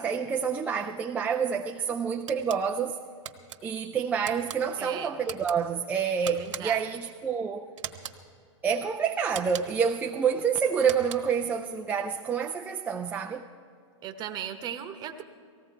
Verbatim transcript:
em questão de bairro, tem bairros aqui que são muito perigosos e tem bairros que não são é. tão perigosos. É, e aí, tipo, é complicado. E eu fico muito insegura quando eu vou conhecer outros lugares com essa questão, sabe? Eu também. Eu tenho, eu